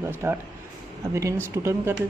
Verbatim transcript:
Start. अब range to time कर देते